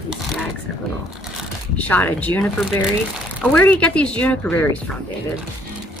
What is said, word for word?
These bags are a little shot of juniper berries. Oh, where do you get these juniper berries from, David?